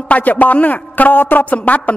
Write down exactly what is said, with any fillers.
ปัจจุบันนึงกรอตรบสมบัติ